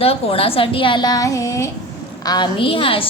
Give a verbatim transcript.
कोणासाठी आला आहे? आम्ही हा